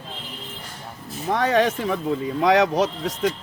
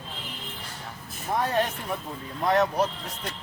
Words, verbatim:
माया ऐसे मत बोलिए, माया बहुत विस्तृत